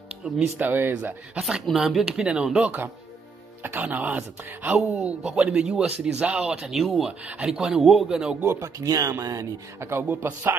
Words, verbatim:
Mister Weza. Sasa unaambia kipindi anaondoka akawa nawaza, au kwa kuwa nimejua siri zao wataniua. Alikuwa na uoga na ogopa kinyama yani. Akaogopa sana.